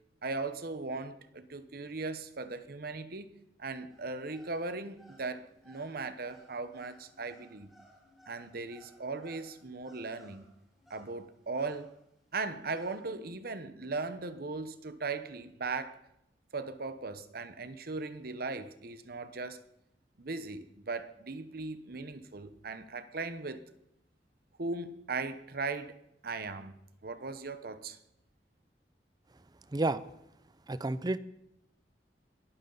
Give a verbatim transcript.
I also want to curious for the humanity and uh, recovering that no matter how much I believe, and there is always more learning about all. And I want to even learn the goals to tightly back for the purpose and ensuring the life is not just busy but deeply meaningful and aligned with whom I tried I am. What was your thoughts? Yeah, I complete